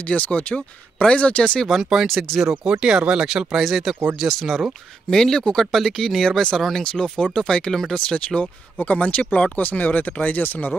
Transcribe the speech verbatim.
చేసుకోవచ్చు. ప్రైస్ వచ్చేసి one point six zero కోటి అరవై లక్షల ప్రైస్ అయితే కోట్ చేస్తున్నారు. మెయిన్లీ కుకట్పల్లికి నియర్ బై సరౌండింగ్స్లో ఫోర్ టు ఫైవ్ కిలోమీటర్ స్ట్రెచ్లో ఒక మంచి ప్లాట్ కోసం ఎవరైతే ట్రై చేస్తున్నారో